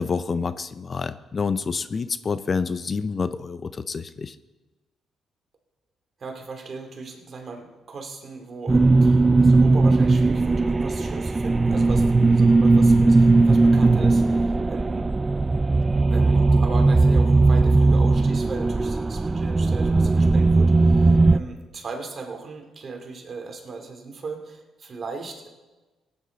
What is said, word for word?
Woche maximal, ne? Und so Sweet Spot wären so siebenhundert Euro tatsächlich. Ja, okay, verstehe. Natürlich, sage ich mal, Kosten, wo ähm, es in Europa wahrscheinlich schwierig wird, irgendwas Schönes zu finden. Also was, also was zumindest was bekannter ist. Ähm, ähm, aber gleichzeitig auch weiter früher ausstehst, weil natürlich das Budget natürlich ein bisschen gesprengt wird. Ähm, zwei bis drei Wochen klingt natürlich äh, erstmal sehr sinnvoll. Vielleicht